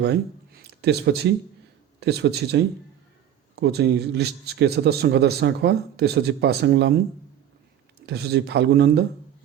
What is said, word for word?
है। त्यसपछि त्यसपछि चाहिँ को चाहिँ लिस्ट के छ त, शङ्खधर साँखवा, त्यसपछि पासाङ लामु, त्यसपछि फाल्गुनन्द,